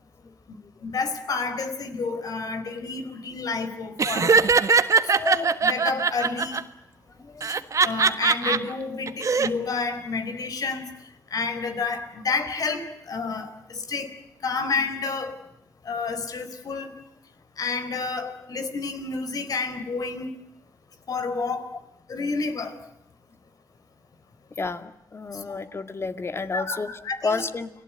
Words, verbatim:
Best part is your uh, daily routine life of following you. So wake up early uh, and do bit yoga and meditations and that that help uh, stay calm and uh, uh, stressful and uh, listening music and going for walk really work. Yeah, uh, I so totally agree. And also, I think constant.